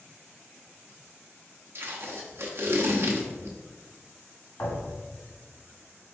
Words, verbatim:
(no speech)